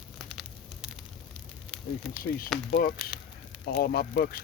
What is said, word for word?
You can see some books. All of my books